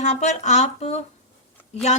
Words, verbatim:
यहाँ पर आप या